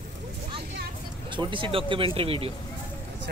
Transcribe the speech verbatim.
छोटी सी documentary video.